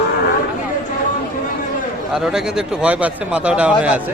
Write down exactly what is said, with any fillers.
আর ওটা কিন্তু একটু ভয় পাচ্ছে, মাথাও ডাউন হয়ে আছে।